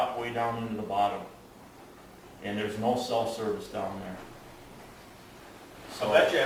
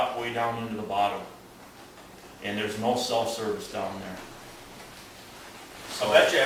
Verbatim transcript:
way down into the bottom. And there's no self-service down there. So I bet you